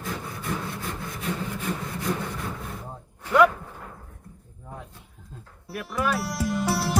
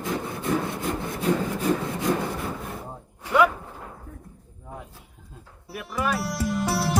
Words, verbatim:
ลบเรียบร้อย